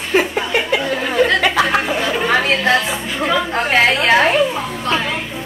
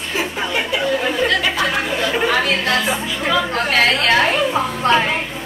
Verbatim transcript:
I mean, that's okay, yeah.